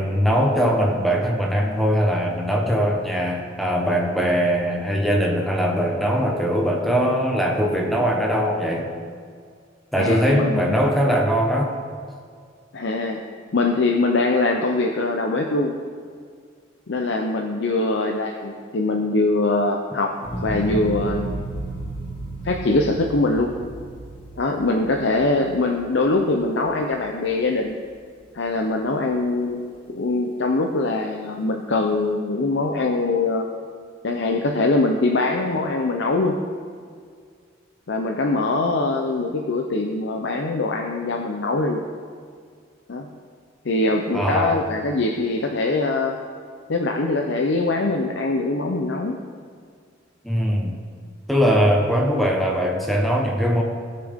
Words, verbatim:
nấu cho mình bản thân mình ăn thôi, hay là mình nấu cho nhà à, bạn bè hay gia đình, hay là bạn nấu mà kiểu bạn có làm công việc nấu ăn ở đâu không vậy? Tại tôi thấy bạn nấu khá là ngon á. À, mình thì mình đang làm công việc ờ, đầu bếp luôn, nên là mình vừa làm thì mình vừa học và vừa phát triển cái sở thích của mình luôn. Đó, mình có thể mình đôi lúc thì mình nấu ăn cho bạn bè gia đình, hay là mình nấu ăn ừ, trong lúc là mình cần những món ăn, ờ, chẳng hạn như có thể là mình đi bán món ăn mình nấu luôn, và mình có mở ờ, những cái cửa tiệm ờ, bán đồ ăn do mình nấu lên. Đó. Thì ờ, cũng có Ờ, tại cái gì thì có thể ờ, nếu rảnh thì có thể ghé quán mình ăn những cái món mình nấu. ừ. Tức là quán của bạn là bạn sẽ nấu những cái món